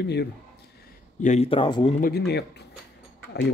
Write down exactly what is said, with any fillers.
primeiro. E aí travou no magneto. Aí